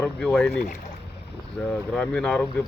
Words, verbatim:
आरोग्य वाहिनी ग्रामीण आरोग्य